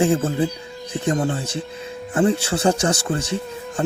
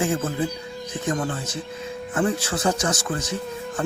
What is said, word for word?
দেখে বলবেন যে কেমন হয়েছে। আমি শশা চাষ করেছি।